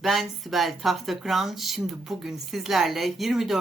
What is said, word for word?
Ben Sibel Tahtakıran. Şimdi bugün sizlerle yirmi dört